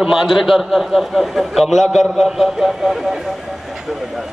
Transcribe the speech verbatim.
Manjrekar, Kamlakar.